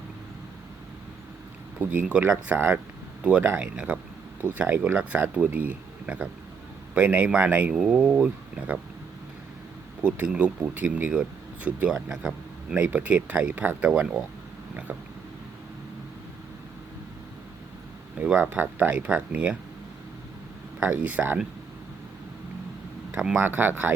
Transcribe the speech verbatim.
ผู้หญิงก็รักษาตัวได้นะครับผู้ชายก็รักษาตัวดีนะครับไปไหนมาไหนโอ้ยนะครับพูดถึงหลวงปู่ทิมนี่ก็สุดยอดนะครับในประเทศไทยภาคตะวันออกนะครับไม่ว่าภาคใต้ภาคเหนือภาคอีสานทำมาค้าขาย